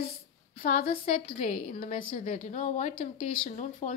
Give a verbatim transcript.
His father said today in the message that, you know, avoid temptation, don't fall